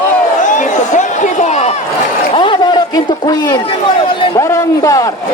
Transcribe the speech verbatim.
কিন্তু আবারও কিন্তু কুইন বারংবার